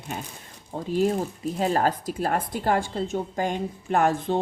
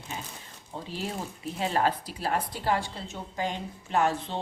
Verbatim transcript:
है। और ये होती है लास्टिक। लास्टिक आजकल जो पैंट प्लाजो